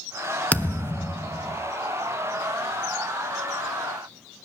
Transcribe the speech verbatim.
(no speech)